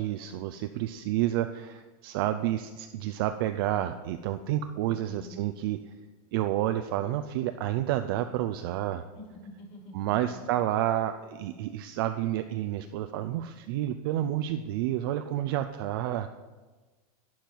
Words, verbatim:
disso, você precisa, sabe, se desapegar. Então tem coisas assim que eu olho e falo, não, filha, ainda dá para usar, mas tá lá e, e- e, sabe, e minha, e minha esposa fala, meu filho, pelo amor de Deus, olha como já tá.